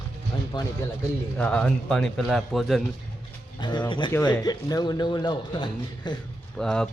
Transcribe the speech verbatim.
અન પાણી પેલા કરી લઈએ. હા અન પાણી પેલા ભોજન શું કહેવાય નવું નવું લાવો